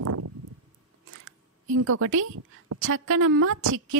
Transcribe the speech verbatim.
ఇంకొకటి చక్కనమ్మ చిక్కి